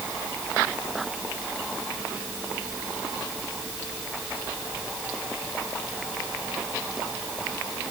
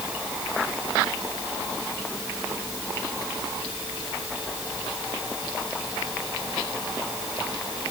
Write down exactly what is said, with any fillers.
(no speech)